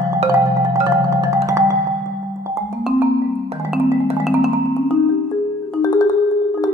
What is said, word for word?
(no speech)